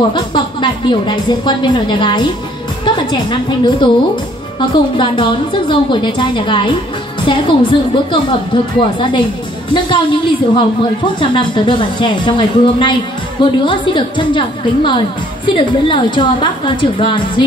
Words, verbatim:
của các bậc đại biểu đại diện quan viên ở nhà gái, các bạn trẻ nam thanh nữ tú và cùng đoàn đón rước dâu của nhà trai nhà gái sẽ cùng dự bữa cơm ẩm thực của gia đình, nâng cao những ly rượu hồng hạnh phúc trăm năm tới đôi bạn trẻ trong ngày vui hôm nay. Một nữa xin được trân trọng kính mời, xin được dẫn lời cho bác trưởng đoàn Duy